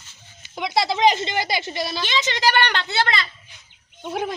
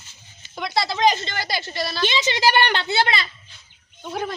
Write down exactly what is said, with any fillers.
এবার তাড়াতাড়ি একশো টাকা তো একশো টাকা না একশো টাকা আমি বাতি যাবে না